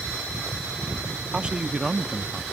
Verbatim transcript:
Als je hier aan kunnen gaan.